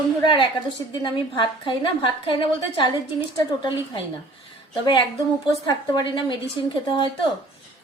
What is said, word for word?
বন্ধুরা, আর একাদশীর দিন আমি ভাত খাই না। ভাত খাই না বলতে চালের জিনিসটা টোটালি খাই না, তবে একদম উপোস থাকতে পারি না, মেডিসিন খেতে হয় তো।